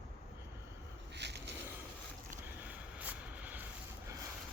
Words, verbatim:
(no speech)